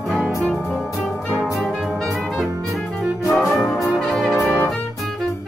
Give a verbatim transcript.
(no speech)